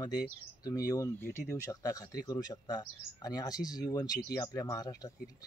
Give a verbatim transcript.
मध्ये तुम्ही येऊन भेटी देऊ शकता, खात्री करू शकता आणि अशीच जीवन शेती आपल्या महाराष्ट्रातील